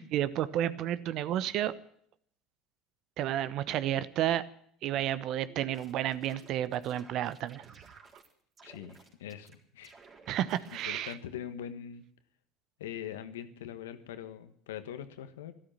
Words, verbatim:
Y después puedes poner tu negocio, te va a dar mucha libertad y vaya a poder tener un buen ambiente para tus empleados también. Sí, es importante tener un buen eh, ambiente laboral para, para todos los trabajadores.